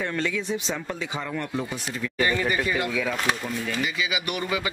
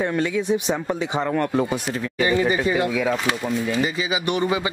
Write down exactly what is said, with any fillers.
Time मिलेगी, सिर्फ sample दिखा रहा हूँ आप लोगों को, सिर्फ वगैरह आप लोगों को मिल जाएंगे। देखिएगा दो रुपए